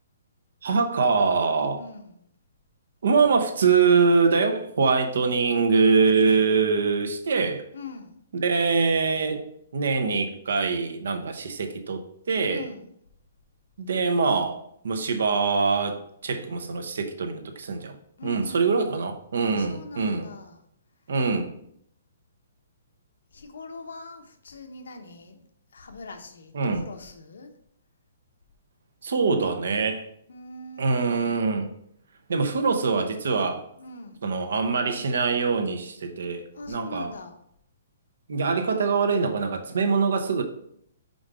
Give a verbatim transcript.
母か。まあまあ普通だよ。ホワイトニングして、うん、で、年に一回なんか歯石取っうん、て、で、まあ、虫歯チェックもその歯石取りの時すんじゃん。うん、そうん。れぐらいかな。うあ、そうん、うなんん、だ。うん、日頃は普通に何歯ブラシとフロうん。ス？そうだね。うーうん、ん。でもフロスは実は、うん。その、あんまりしないようにしてて、あ、そうなんなんか、だ。やり方が悪いのか、なんか詰め物がすぐ